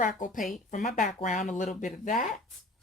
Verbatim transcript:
crackle paint for my background, a little bit of that.